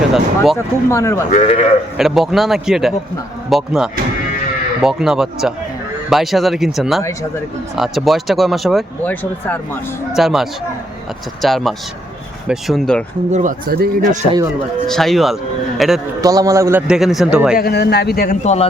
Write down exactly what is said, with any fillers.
খুব মানের বাচ্চা। এটা বকনা না কি? এটা বকনা। বকনা বকনা বাচ্চা বাইশ হাজারে কিনছেন না? বাইশ হাজারে কিনছেন। আচ্ছা, বয়সটা কয় মাস হবে? বয়স হবে চার মাস। চার মাস, আচ্ছা চার মাস। বেশ সুন্দর সুন্দর বাচ্চা। এটা শাহিওয়াল বাচ্চা। শাহিওয়াল। এটা তলামালাগুলো দেখে নিছেন তো ভাই? দেখেন নাভি দেখেন, তলা